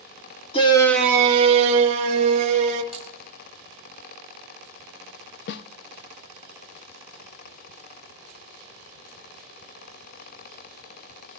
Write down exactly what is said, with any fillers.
(no speech)